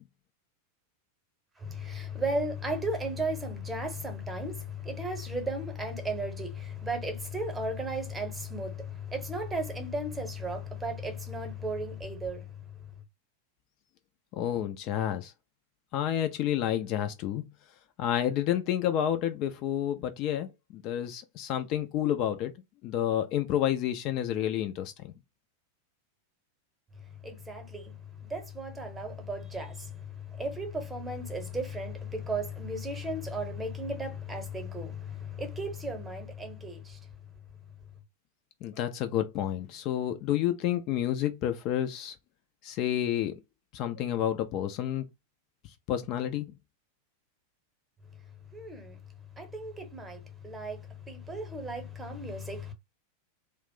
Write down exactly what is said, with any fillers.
Well, I do enjoy some jazz sometimes. It has rhythm and energy, but it's still organized and smooth. It's not as intense as rock, but it's not boring either. Oh, jazz. I actually like jazz too. I didn't think about it before, but yeah, there's something cool about it. The improvisation is really interesting. Exactly. That's what I love about jazz. Every performance is different because musicians are making it up as they go. It keeps your mind engaged. That's a good point. So, do you think music prefers, say, something about a person's personality? Hmm, I think it might. Like people who like calm music